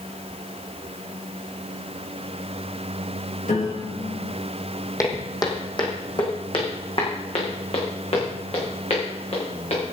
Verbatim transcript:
(no speech)